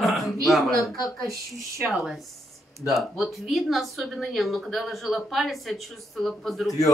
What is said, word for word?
Видно, Мама. как ощущалось. Да. Вот видно особенно не, но когда ложила палец, я чувствовала по-другому.